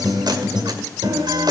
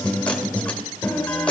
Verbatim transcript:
(no speech)